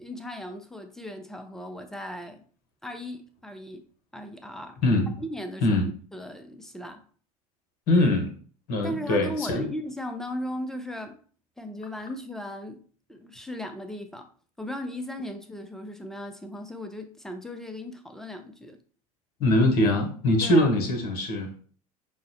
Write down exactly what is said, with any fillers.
阴差阳错、机缘巧合，我在二一、二一、二一、二二，嗯，二一年的时候去了希腊。嗯，但是它跟我的印象当中就是感觉完全是两个地方。我不知道你一三年去的时候是什么样的情况，所以我就想就这个跟你讨论两句。没问题啊，你去了哪些城市？